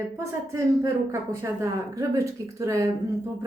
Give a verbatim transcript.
Poza tym peruka posiada grzebyczki, które